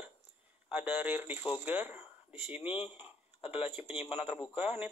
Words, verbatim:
ada rear defogger. Di sini adalah chip penyimpanan terbuka. Ini